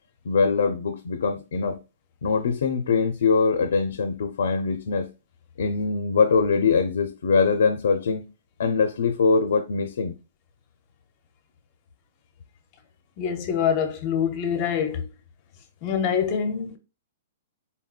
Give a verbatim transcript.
well-loved books becomes enough. Noticing trains your attention to find richness in what already exists rather than searching endlessly for what missing. Yes, you are absolutely right. And I think